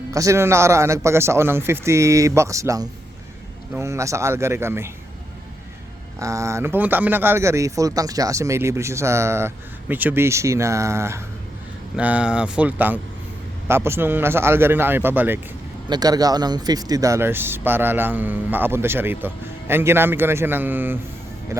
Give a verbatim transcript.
Kasi nung nakaraan nagpagas ako ng fifty bucks lang nung nasa Calgary kami. uh, Nung pumunta kami ng Calgary, full tank siya kasi may libre siya sa Mitsubishi na na full tank. Tapos nung nasa Calgary na kami pabalik, nagkarga ako ng fifty dollars para lang makapunta siya rito. And ginamit ko na siya ng ilang